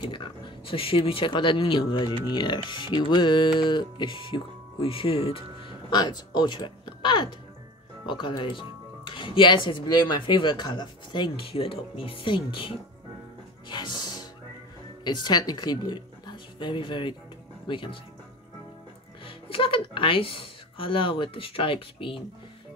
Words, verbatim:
You know. So should we check out the new version? Yes, you will. Yes, you. We should. Oh, it's ultra. Not bad. What color is it? Yes, it's blue. My favorite color. Thank you, Adopt Me. Thank you. Yes. It's technically blue. That's very, very good. We can say. It's like an ice color with the stripes being